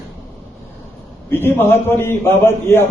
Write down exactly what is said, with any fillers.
બીજી મહત્વની બાબત એ